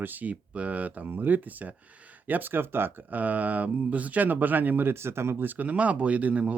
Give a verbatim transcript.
Росії там миритися. Я б сказав так, звичайно, бажання миритися там і близько нема, бо єдиним